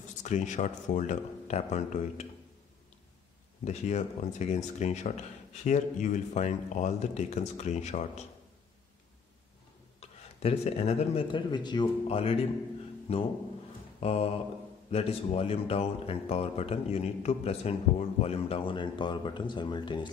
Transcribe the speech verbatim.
screenshot folder. Tap onto it. The here once again screenshot. Here you will find all the taken screenshots. There is another method which you already know, uh, that is volume down and power button. You need to press and hold volume down and power button simultaneously.